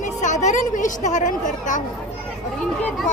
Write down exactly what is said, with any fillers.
मैं साधारण वेश धारण करता हूँ और इनके